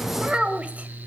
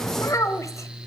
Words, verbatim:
Mouse.